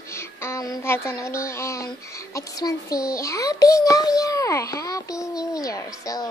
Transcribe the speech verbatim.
um, personally, and I just want to say Happy New Year! Happy New Year! So